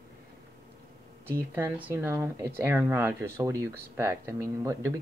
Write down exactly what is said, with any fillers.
Defense, you know, it's Aaron Rodgers, so what do you expect? I mean, what do we